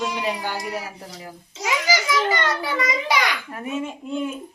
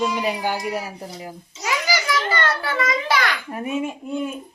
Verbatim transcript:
ಹೆಂಗಾಗಿದ್ದಾನೆ ಅಂತ ನೋಡಿ ಅವನು. ನೀನೇ ನೀ